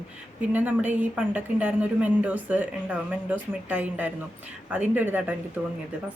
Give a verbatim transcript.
പിന്നെ നമ്മുടെ ഈ പണ്ടൊക്കെ ഉണ്ടായിരുന്ന ഒരു മെൻഡോസ് ഉണ്ടാവും, മെൻഡോസ് മിഠായി ഉണ്ടായിരുന്നു, അതിൻ്റെ ഒരു ഇതാട്ടോ എനിക്ക് തോന്നിയത്.